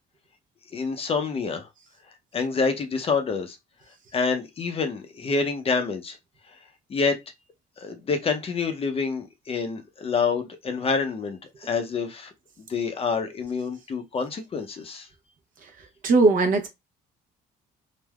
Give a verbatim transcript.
insomnia, anxiety disorders, and even hearing damage. Yet uh, they continue living in loud environment as if they are immune to consequences. True, and it's